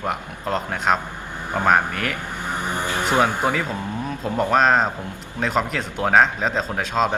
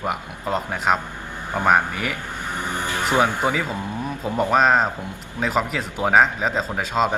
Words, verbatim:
ตัวของกล็อกนะครับประมาณนี้ส่วนตัวนี้ผมผมบอกว่าผมในความคิดเห็นส่วนตัวนะแล้วแต่คนจะชอบ